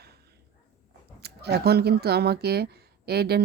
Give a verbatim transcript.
এখন কিন্তু আমাকে এই